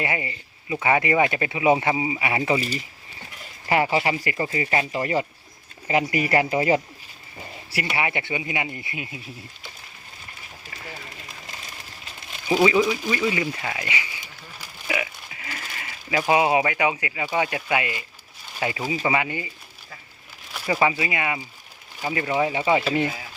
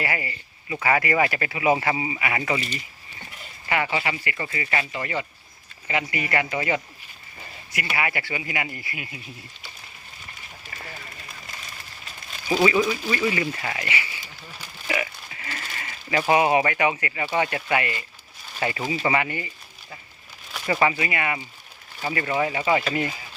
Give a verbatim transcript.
ให้ลูกค้าที่ว่าจะไปทดลองทำอาหารเกาหลีถ้าเขาทำเสร็จก็คือการต่อยอดการันตีการต่อยอดสินค้าจากสวนพี่นันอีกอุ้ยอุ้ยอุ้ยอุ้ยอุ้ยลืมถ่ายแล้วพอห่อใบตองเสร็จเราก็จะใส่ใส่ถุงประมาณนี้เพื่อความสวยงามความเรียบร้อยแล้วก็จะมี